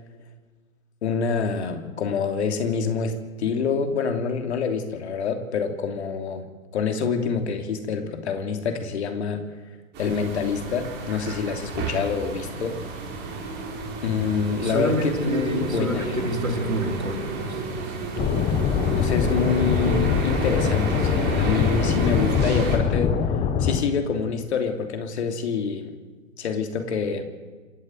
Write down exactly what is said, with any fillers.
una como de ese mismo estilo. Bueno, no, no la he visto, la verdad, pero como con eso último que dijiste del protagonista que se llama El Mentalista, no sé si la has escuchado o visto. Mm, la verdad que es Solamente, muy buena, solamente he visto así como en cortos. o sea, es muy interesante, o sea, a mí sí me gusta y aparte sí sigue como una historia, porque no sé si, si has visto que